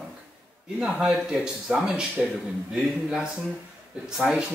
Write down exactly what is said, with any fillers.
innerhalb der Zusammenstellungen bilden lassen, bezeichnet